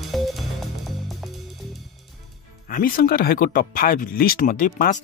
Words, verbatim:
हामीसँग रहेको टप five list मध्ये पाँच